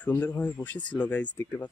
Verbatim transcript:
সুন্দরভাবে বসেছিল গাইজ, দেখতে পাচ্ছ।